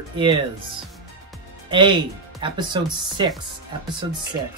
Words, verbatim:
is A, episode six, episode six.